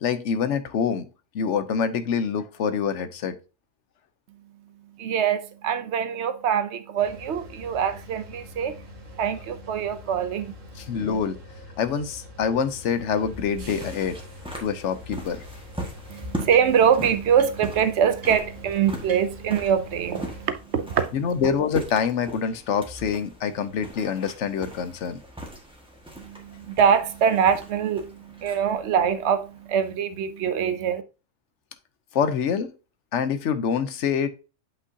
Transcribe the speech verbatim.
Like even at home, you automatically look for your headset. Yes, and when your family call you, you accidentally say, "Thank you for your calling." Lol. I once I once said have a great day ahead to a shopkeeper. Same bro, B P O scripted just get emplaced in your brain. You know, there was a time I couldn't stop saying I completely understand your concern. That's the national, you know, line of every B P O agent. For real? And if you don't say it,